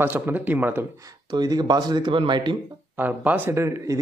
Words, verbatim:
পাঁচটা আপনাদের টিম বানাতে হবে। তো এইদিকে বাস দেখতে পাবেন মাই টিম, আর বাস হেডের